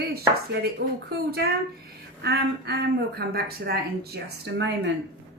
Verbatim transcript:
Just let it all cool down um, and we'll come back to that in just a moment.